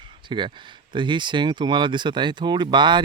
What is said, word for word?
ठीक आहे. तर ही शेंग तुम्हाला दिसत आहे थोडी बारीक